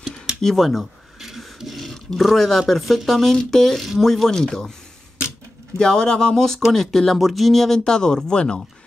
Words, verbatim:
Y bueno, rueda perfectamente, muy bonito. Y ahora vamos con este Lamborghini Aventador. Bueno,